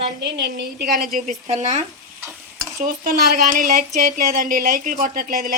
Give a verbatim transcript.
అండి నేను నీట్గానే చూపిస్తున్నా, చూస్తున్నారు కానీ లైక్ చేయట్లేదండి, లైక్లు కొట్టట్లేదు.